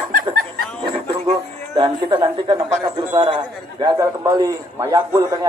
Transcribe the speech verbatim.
Tunggu dan kita nantikan apakah Birsara gagal kembali. Mayakul